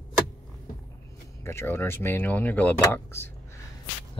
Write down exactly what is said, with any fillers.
Got your owner's manual in your glove box.